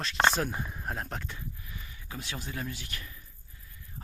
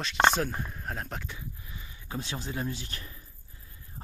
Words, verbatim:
qui sonne à l'impact, comme si on faisait de la musique.